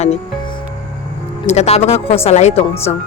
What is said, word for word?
ani. Kataba ka ko sa lai tong song.